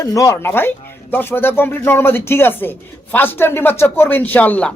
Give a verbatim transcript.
নর না ভাই, দশ পয়দা কমপ্লিট নরমাদি ঠিক আছে। ফার্স্ট টাইম ডিম বাচ্চা করবে ইনশাআল্লাহ।